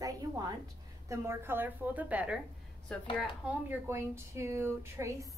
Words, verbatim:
that you want. The more colorful, the better. So if you're at home, you're going to trace